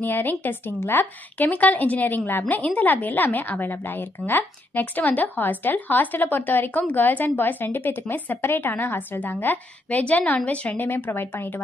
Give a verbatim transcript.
engineering testing lab, chemical engineering lab னு இந்த lab எல்லாமே available இருக்குங்க. Next வந்து hostel. Hostel பொறுத்த வரைக்கும் girls and boys ரெண்டு பேத்துக்குமே செப்பரேட் ஆன hostel தாங்க. Veg and non-veg ரெண்டுமே ப்ரொவைட் பண்ணிட்டு